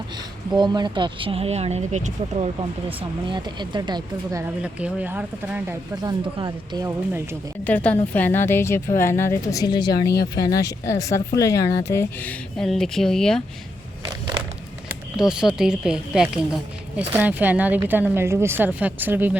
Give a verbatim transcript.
Woman collection ਹਰਿਆਣੇ ਦੇ ਵਿੱਚ ਪੈਟਰੋਲ ਪੰਪ ਦੇ ਸਾਹਮਣੇ ਆ ਤੇ ਇੱਧਰ ਡਾਈਪਰ ਵਗੈਰਾ ਵੀ ਲੱਗੇ ਹੋਏ ਆ। ਹਰ ਇੱਕ ਤਰ੍ਹਾਂ ਦੇ ਡਾਈਪਰ ਤੁਹਾਨੂੰ ਦਿਖਾ ਦਿੱਤੇ ਆ, ਉਹ ਵੀ ਮਿਲ ਜੂਗੇ। ਇੱਧਰ ਤੁਹਾਨੂੰ ਫੈਨਾਂ ਦੇ ਜੇ ਫੈਨਾਂ ਦੇ ਤੁਸੀਂ ਲਿਜਾਣੀ ਆ, ਫੈਨਾਂ ਸਰਫ ਲਿਜਾਣਾ ਤੇ ਲਿਖੀ ਹੋਈ ਆ ਦੋ ਸੌ ਤੀਹ ਰੁਪਏ ਪੈਕਿੰਗ। ਇਸ ਤਰ੍ਹਾਂ ਫੈਨਾਂ ਦੀ ਵੀ ਤੁਹਾਨੂੰ ਮਿਲ ਜੂਗੀ, ਸਰਫ ਐਕਸਲ ਵੀ